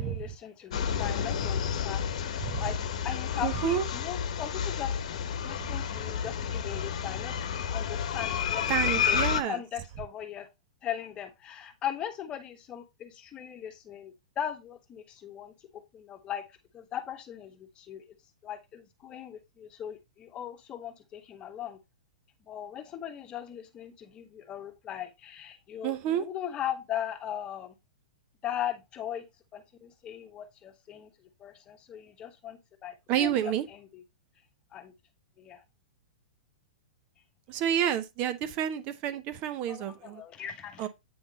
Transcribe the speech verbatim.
listen to the environmental stuff. Like I have mm-hmm. no, some people just listen to you just to give you a reply, not understand what the yes. context of what you're telling them. And when somebody is some is truly listening, that's what makes you want to open up. Like because that person is with you, it's like it's going with you, so you also want to take him along. But when somebody is just listening to give you a reply, you mm-hmm. you don't have that um that joy to continue saying what you're saying to the person. So you just want to like Are you with just me? end it. And yeah. So yes, there are different different different ways of of